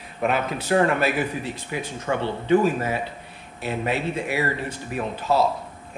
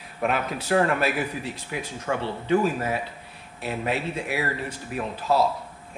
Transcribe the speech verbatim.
But I'm concerned I may go through the expense and trouble of doing that, and maybe the air needs to be on top.